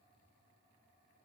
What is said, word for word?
(no speech)